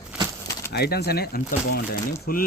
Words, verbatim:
Items అనేవి అంత బాగుంటాయండి. ఫుల్